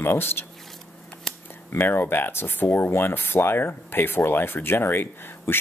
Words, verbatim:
most. Marrow Bats, a four one flyer, pay four life, regenerate. We